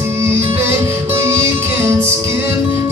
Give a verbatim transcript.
(no speech)